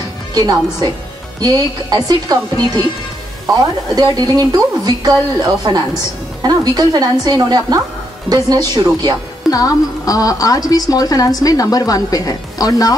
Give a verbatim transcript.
के नाम से। ये एक एसिड कंपनी थी और they are dealing into vehicle finance, है ना। व्हीकल फाइनेंस से इन्होंने अपना बिजनेस शुरू किया। नाम आज भी स्मॉल फाइनेंस में नंबर वन पे है और नाम